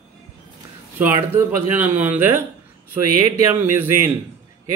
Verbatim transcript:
so அடுத்தது பார்த்தீங்கன்னா நம்ம வந்து ஸோ ஏடிஎம் மிஷின்